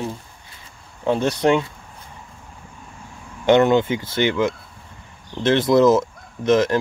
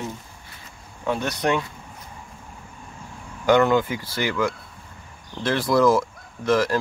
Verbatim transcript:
on this thing. I don't know if you can see it, but there's little the